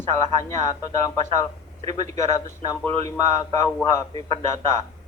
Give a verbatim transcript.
kesalahannya atau dalam pasal seribu tiga ratus enam puluh lima K U H P Perdata.